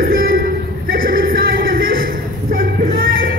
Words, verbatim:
Hätte mit seinem Gewicht von drei